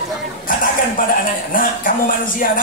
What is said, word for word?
Katakan pada anaknya, nak, kamu manusia, nak.